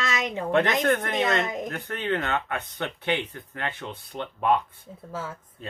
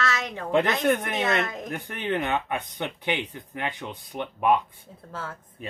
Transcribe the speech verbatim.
I know. But this isn't even, this isn't even a, a slip case. It's an actual slip box. It's a box. Yeah.